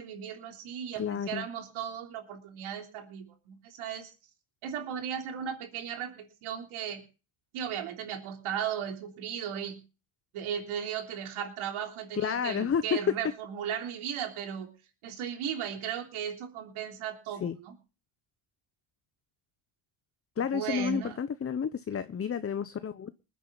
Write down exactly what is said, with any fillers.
vivirlo así y apreciáramos claro. todos la oportunidad de estar vivos, ¿no? Esa es, esa podría ser una pequeña reflexión que, que obviamente me ha costado, he sufrido, he, he tenido que dejar trabajo, he tenido claro. que, que reformular mi vida, pero estoy viva y creo que esto compensa todo, sí. ¿no? Claro, bueno. Eso es lo más importante finalmente, si la vida tenemos solo una.